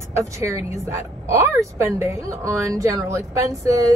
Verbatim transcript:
of charities that are spending on general expenses